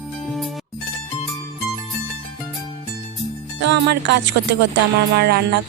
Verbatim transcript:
তো আমার কাজ করতে করতে আমার মা রান্না